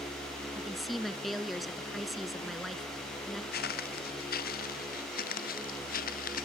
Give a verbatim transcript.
I can see my failures at the crises of my life.